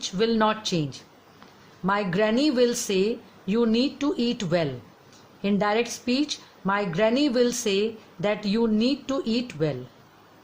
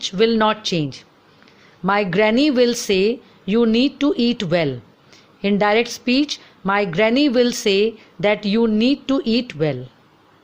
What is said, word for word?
will not change. My granny will say, you need to eat well. In direct speech, my granny will say that you need to eat well.